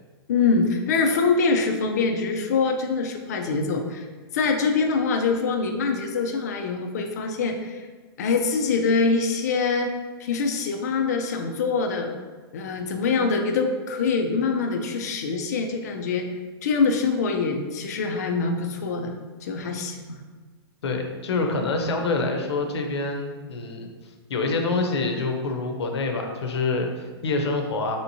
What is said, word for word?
嗯，但是方便是方便，只是说真的是快节奏。在这边的话，就是说你慢节奏下来以后，会发现，哎，自己的一些平时喜欢的、想做的，呃，怎么样的，你都可以慢慢的去实现，就感觉这样的生活也其实还蛮不错的，就还喜欢。对，就是可能相对来说这边，嗯，有一些东西就不如国内吧，就是夜生活啊。